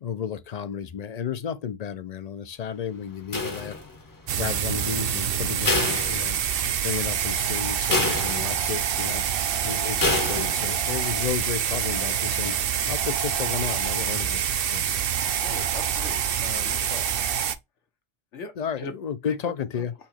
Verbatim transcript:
Overlook Comedies, man, and there's nothing better, man, on a Saturday when you need a laugh to have one of these and put it in, you know, bring it up in streaming service and watch it, you know, it it's just great, so it was really great talking about this, and I'll have to check that one out, never heard of it, so Oh, absolutely. Uh, no problem. Yep. Alright, In a well, good big talking to you.